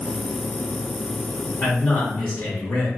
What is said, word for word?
I've not missed any rep.